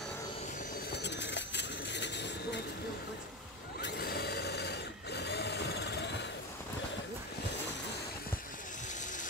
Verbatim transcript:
(no speech)